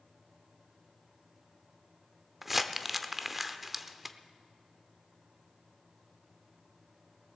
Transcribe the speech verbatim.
(no speech)